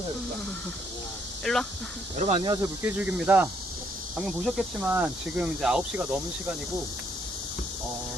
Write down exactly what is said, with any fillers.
일로 와. 여러분 안녕하세요, 물개줄기입니다. 방금 보셨겠지만 지금 이제 아홉 시가 넘은 시간이고 어,